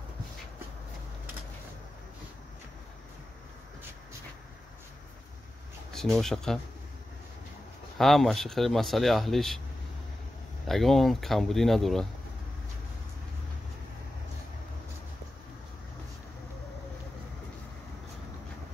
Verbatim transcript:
سینو شقه همه شقه مسئله اهلیش یگان کمبودی نداره.